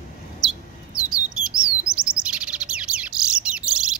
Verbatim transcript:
(no speech)